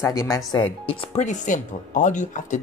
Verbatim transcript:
Sadio Man said, "It's pretty simple. All you have to